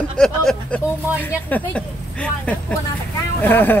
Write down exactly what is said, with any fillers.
Cô mồi nhặt cái ngoài cái cua nào cao